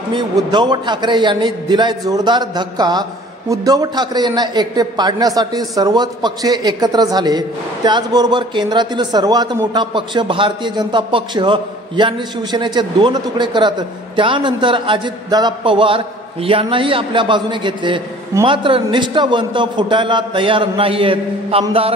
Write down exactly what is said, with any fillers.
मी उद्धव ठाकरे यांनी दिलाय जोरदार धक्का। उद्धव ठाकरे यांना एकटे पाडण्यासाठी सर्वच पक्ष एकत्र झाले। त्याचबरोबर केंद्रातील सर्वात मोठा पक्ष भारतीय जनता पक्ष यांनी शिवसेनेचे दोन तुकडे करत त्यानंतर अजितदादा पवार यांनाही आपल्या बाजूने घेतले। मात्र निष्ठावंत फुटायला तयार नाहीयेत। आमदार